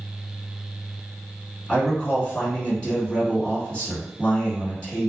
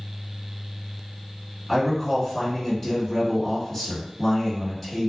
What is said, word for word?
I recall finding a dead rebel officer lying on a table.